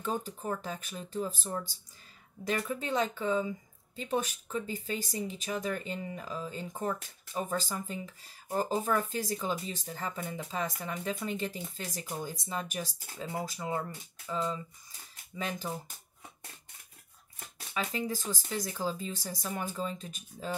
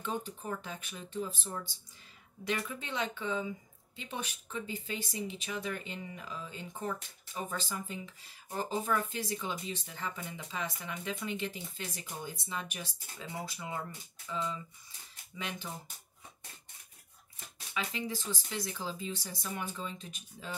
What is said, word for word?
go to court, actually, Two of Swords. There could be like um, people sh could be facing each other in uh, in court over something, or over a physical abuse that happened in the past. And I'm definitely getting physical. It's not just emotional or um, mental. I think this was physical abuse, and someone's going to uh,